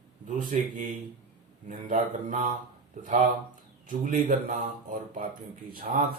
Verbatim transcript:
दूसरे की निंदा करना तथा चुगली करना और पापियों की झांक